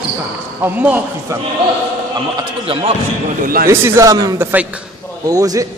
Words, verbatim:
I'm Marky, fam. I'm, I told you, I'm Marky. This is um the fake. What was it?